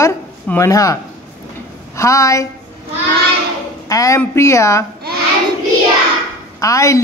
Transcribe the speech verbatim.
Manha. Hi. Hi. I am Priya. I am Priya. I